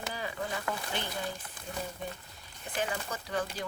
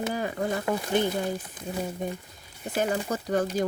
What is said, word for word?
na, wala akong free guys, eleven. Kasi alam ko twelve yung